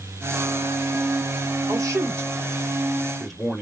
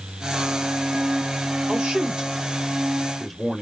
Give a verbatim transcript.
Oh shoot! His warning.